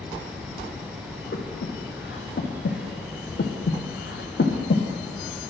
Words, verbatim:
(no speech)